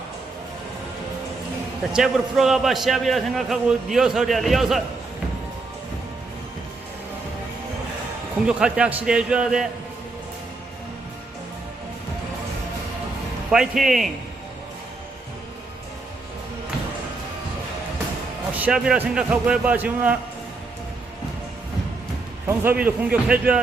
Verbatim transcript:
자, 잽으로 풀어가봐. 시합이라 생각하고 리허설이야, 리허설. 공격할 때 확실히 해줘야 돼. 파이팅! 어, 시합이라 생각하고 해봐, 지훈아. 정섭이도 공격해줘야 돼.